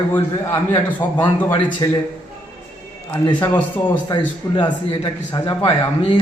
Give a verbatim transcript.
বলবে আমি একটা সম্ভ্রান্ত বাড়ির ছেলে আর নেশাগ্রস্ত অবস্থায় স্কুলে আসি, এটা কি সাজা পায়? আমি